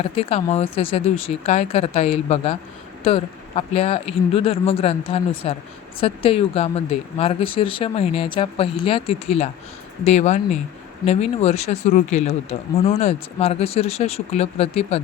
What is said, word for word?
कार्तिक अमावस्येच्या दिवशी काय करता येईल बघा. तर आपल्या हिंदू धर्मग्रंथानुसार सत्ययुगामध्ये मार्गशीर्ष महिन्याच्या पहिल्या तिथीला देवांनी नवीन वर्ष सुरू केलं होतं. म्हणूनच मार्गशीर्ष शुक्ल प्रतिपदा